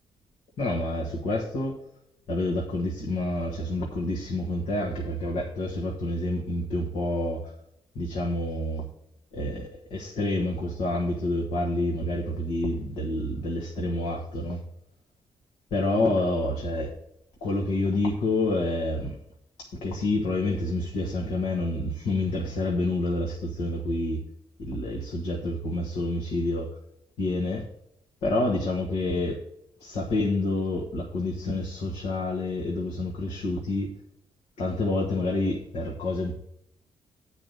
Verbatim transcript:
No, no, ma su questo la vedo d'accordissimo, ma- cioè, sono d'accordissimo con te anche perché vabbè, tu adesso hai fatto un esempio un po', diciamo, eh, estremo in questo ambito dove parli magari proprio di- del- dell'estremo atto, no? Però, cioè, quello che io dico è che sì, probabilmente se mi succedesse anche a me non, non mi interesserebbe nulla della situazione da cui il, il soggetto che ha commesso l'omicidio viene, però diciamo che sapendo la condizione sociale e dove sono cresciuti, tante volte magari per cose